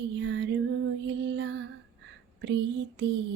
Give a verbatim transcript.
ಯಾರೂ ಇಲ್ಲ ಪ್ರೀತಿ